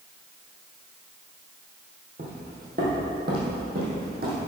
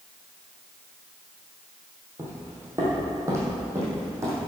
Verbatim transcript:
(no speech)